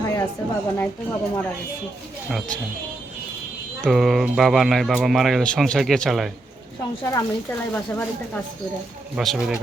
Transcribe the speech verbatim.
ভাই আছে, বাবা নাই, তো বাবা মারা গেছে। আচ্ছা, তো বাবা নাই, বাবা মারা গেছে, সংসার কে চালায়? সংসার আমি চালাই, বাসা বাড়িতে কাজ করে। বাসা বাড়িতে